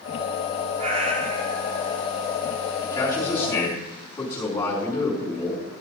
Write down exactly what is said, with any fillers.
Catches a snake, puts it alive into the pool,